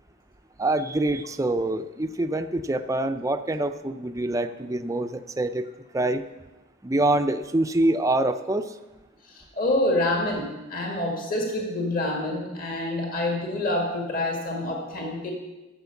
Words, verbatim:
Agreed. So, if you went to Japan, what kind of food would you like to be most excited to try beyond sushi or, of course? Oh, ramen. I am obsessed with good ramen and I do love to try some authentic